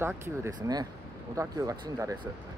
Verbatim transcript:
田急ですね。小田急が鎮座です。